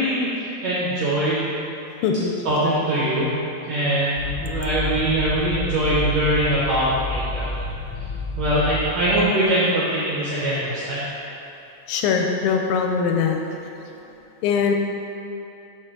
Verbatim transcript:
enjoyed talking to you, and I we I really enjoyed learning about makeup. Well, I I hope we can continue this again next time. Sure, no problem with that. And